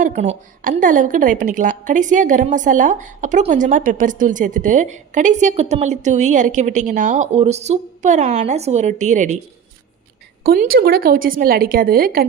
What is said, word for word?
இருக்கணும், அந்த அளவுக்கு ட்ரை பண்ணிக்கலாம். கடைசியாக கரம் மசாலா அப்புறம் கொஞ்சமாக பெப்பர் தூள் சேர்த்துட்டு கடைசியாக கொத்தமல்லி தூவி இறக்கி விட்டிங்கன்னா ஒரு சூப்பரான சுவரொட்டி ரெடி. கொஞ்சம் கூட கவுச்சி ஸ்மெல் அடிக்காது.